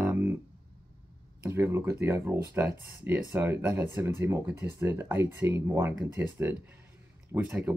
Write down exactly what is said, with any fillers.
Um, as we have a look at the overall stats, yeah, so they've had seventeen more contested, eighteen more uncontested. We've taken